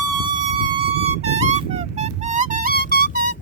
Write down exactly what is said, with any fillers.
(no speech)